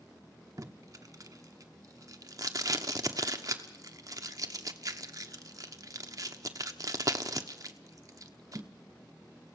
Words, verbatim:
(no speech)